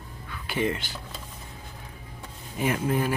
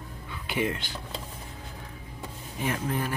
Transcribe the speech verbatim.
Who cares? Ant-Man